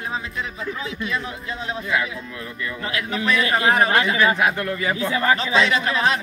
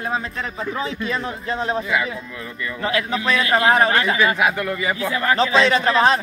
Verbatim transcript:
Le va a meter el patrón y que ya no, ya no le va a servir. No, él no puede ir a trabajar ahorita. Pensándolo bien, no puede ir a trabajar.